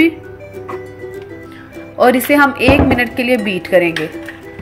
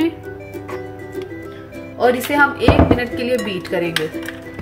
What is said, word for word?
और इसे हम एक मिनट के लिए बीट करेंगे।